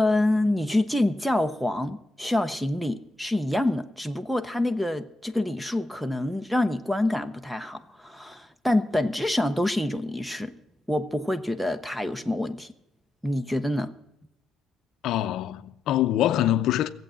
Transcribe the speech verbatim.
嗯，你去见教皇需要行礼是一样的，只不过他那个这个礼数可能让你观感不太好，但本质上都是一种仪式，我不会觉得它有什么问题，你觉得呢？哦哦，我可能不是